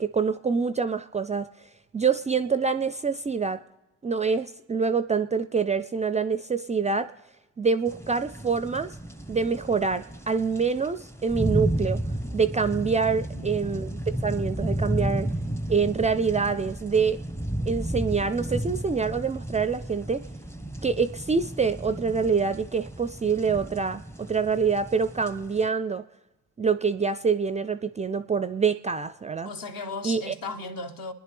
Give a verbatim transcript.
que conozco muchas más cosas, yo siento la necesidad, no es luego tanto el querer, sino la necesidad de buscar formas de mejorar, al menos en mi núcleo, de cambiar en pensamientos, de cambiar en realidades, de enseñar, no sé si enseñar o demostrar a la gente que existe otra realidad y que es posible otra, otra realidad, pero cambiando lo que ya se viene repitiendo por décadas, ¿verdad? O sea que vos y, estás viendo esto